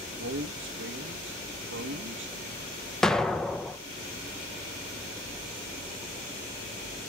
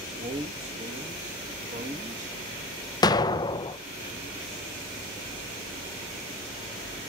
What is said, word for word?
Wait, wait, wait.